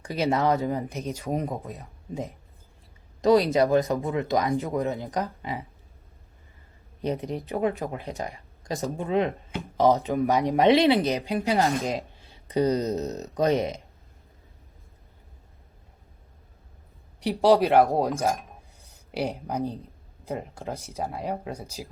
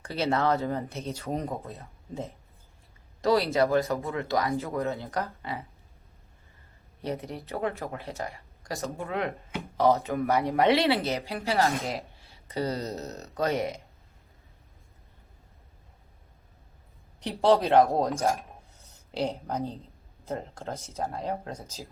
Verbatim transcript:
그게 나와주면 되게 좋은 거고요. 네. 또 이제 벌써 물을 또 안 주고 이러니까 예. 얘들이 쪼글쪼글해져요. 그래서 물을 어, 좀 많이 말리는 게 팽팽한 게 그거에 비법이라고 이제 예 많이들 그러시잖아요. 그래서 지금